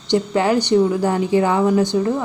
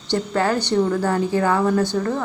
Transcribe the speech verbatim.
చెప్పాడు శివుడు. దానికి రావణాసుడు